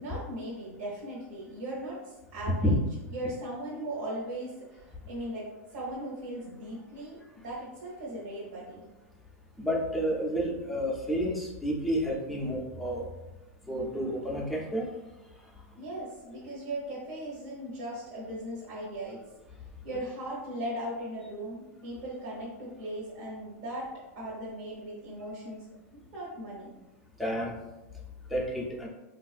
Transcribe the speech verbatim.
Not maybe, definitely. You're not s- average. You're someone who always, I mean, like someone who feels deeply. That itself is a rare buddy. But uh, will uh, feelings deeply help me more uh, for to open a cafe? Yes, because your cafe isn't just a business idea, it's your heart led out in a room. People connect to place, and that are the made with emotions, not money. Damn, that hit